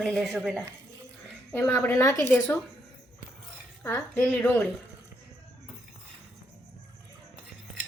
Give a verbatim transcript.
લઈ લેશું પહેલાં એમાં આપણે નાખી દઈશું આ લીલી ડુંગળી